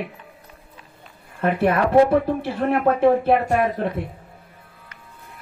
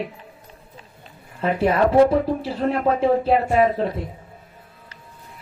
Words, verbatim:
अरे ती आपोआप तुमच्या जुन्या पत्त्यावर कॅड तयार करते.